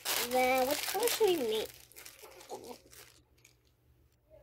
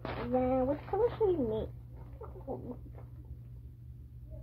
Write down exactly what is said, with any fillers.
Then what color should we make?